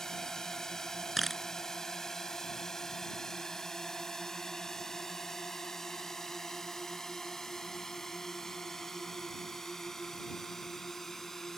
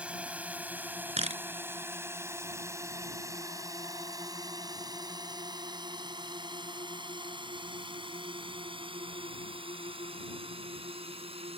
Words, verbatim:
(no speech)